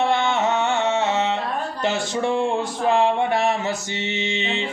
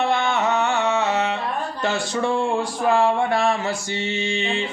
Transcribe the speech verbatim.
तस्रो स्वावनामसि।